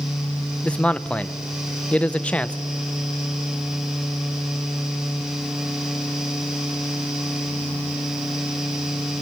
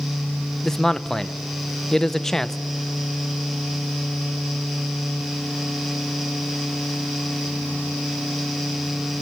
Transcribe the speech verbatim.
This monoplane. It is a chance.